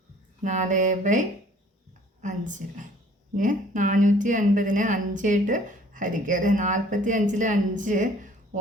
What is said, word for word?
നാല് ബൈ അഞ്ച്. ഇനി നാനൂറ്റി അൻപതിനെ അഞ്ചായിട്ട് ഹരിക്കുക അല്ലേ. നാൽപ്പത്തി അഞ്ചിൽ അഞ്ച്